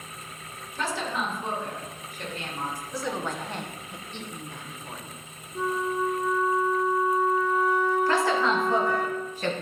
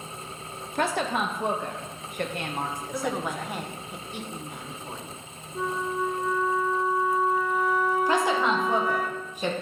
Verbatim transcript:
Questo can't fuoco, shook Aunt Marks. The little white hen had eaten them for you. Presto can't fuoco.